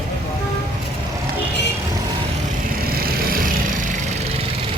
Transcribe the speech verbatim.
(no speech)